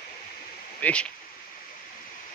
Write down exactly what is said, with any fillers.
Ich